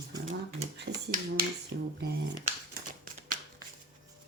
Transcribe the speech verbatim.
avoir des précisions, s'il vous plaît.